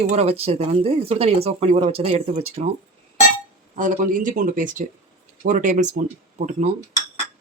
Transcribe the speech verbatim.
ஊற வச்சதை வந்து சுடுதண்ணியில் சோப் பண்ணி ஊற வச்சதை எடுத்து வச்சுக்கிறோம். அதில் கொஞ்சம் இஞ்சி பூண்டு பேஸ்ட்டு ஒரு டேபிள் ஸ்பூன் போட்டுக்கணும்.